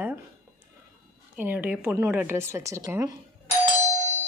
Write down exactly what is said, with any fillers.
என்னுடைய பொண்ணோட ட்ரெஸ் வச்சுருக்கேன்.